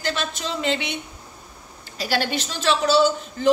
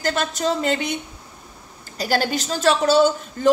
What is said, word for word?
দেখতে পাচ্ছ মেবি এখানে বিষ্ণু চক্র